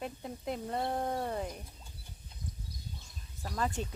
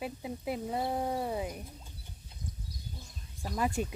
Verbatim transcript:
เป็นเต็มๆเลยสามารถฉีก